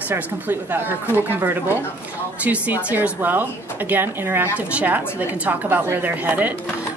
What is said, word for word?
Is complete without her cool convertible. Two seats here as well. Again, interactive chat so they can talk about where they're headed.